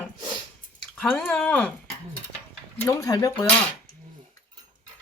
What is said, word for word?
간은 너무 잘 뱄고요.